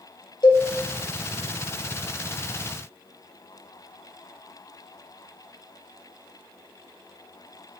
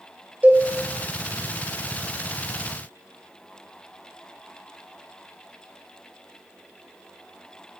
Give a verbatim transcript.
(no speech)